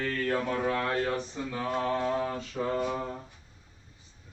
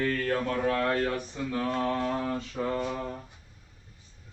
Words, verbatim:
Марія яснаша.